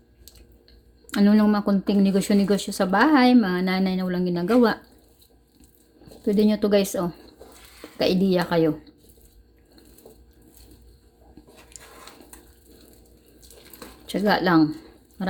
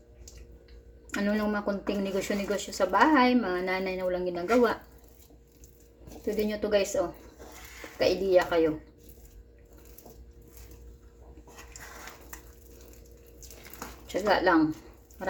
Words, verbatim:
ano lang mga konting negosyo-negosyo sa bahay, mga nanay na walang ginagawa. Pwede nyo to guys, oh. Ka-idea kayo. Tiyaga lang.